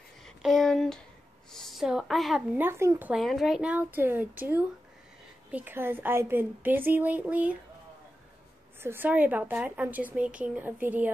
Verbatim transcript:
And so I have nothing planned right now to do because I've been busy lately. So sorry about that. I'm just making a video